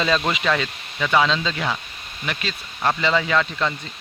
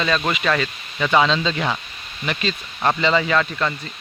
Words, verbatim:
या गोष्टी आहेत, याचा आनंद घ्या. नक्कीच आपल्याला या ठिकाणची